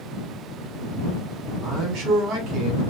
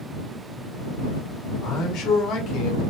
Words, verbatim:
I'm sure I can.